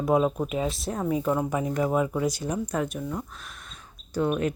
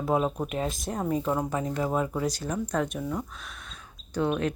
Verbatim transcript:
বলক উঠে আসছে। আমি গরম পানি ব্যবহার করেছিলাম তার জন্য। তো